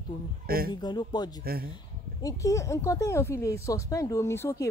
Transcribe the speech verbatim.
tòmí omi gan ló pọ̀ jù kí nǹkan téèyàn fi lè suspend omi sókè